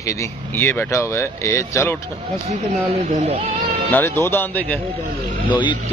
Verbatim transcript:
जी ये बैठा हुआ है, ए चल उठ नाले दो दांत लो